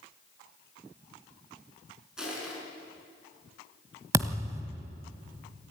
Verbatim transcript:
(no speech)